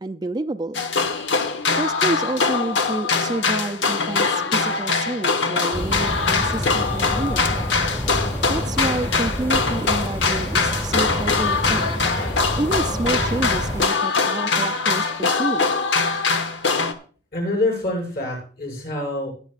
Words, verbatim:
unbelievable. Costumes also need to survive intense physical scenes while remaining consistent and real. That's why continuity in marketing is so important. Even small changes can affect how characters perceive. Another fun fact is how